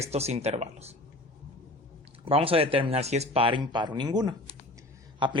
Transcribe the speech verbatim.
estos intervalos. Vamos a determinar si es par, impar o ninguna.